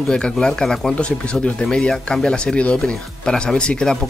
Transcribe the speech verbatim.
de calcular cada cuántos episodios de media cambia la serie de opening, para saber si queda poco